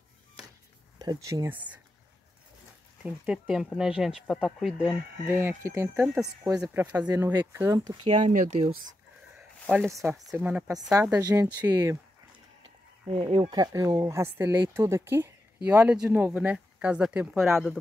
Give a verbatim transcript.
Tadinhas. Tem que ter tempo, né, gente, pra tá cuidando. Vem aqui, tem tantas coisas pra fazer no recanto que, ai, meu Deus. Olha só, semana passada a gente... Eu, eu rastelei tudo aqui. E olha de novo, né, por causa da temporada do